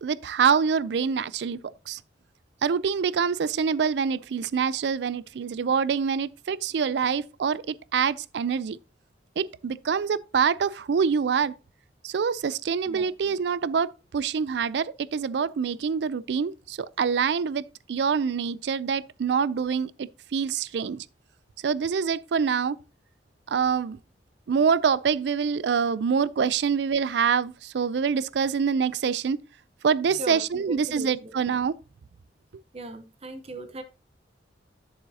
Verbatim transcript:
with how your brain naturally works. A routine becomes sustainable when it feels natural, when it feels rewarding, when it fits your life, or it adds energy. It becomes a part of who you are. So, sustainability is not about pushing harder, it is about making the routine so aligned with your nature that not doing it feels strange. So, this is it for now. Um, More topic we will, uh, more question we will have. So, we will discuss in the next session. For this Sure, session, this is it definitely. for now. Yeah, thank you. Thank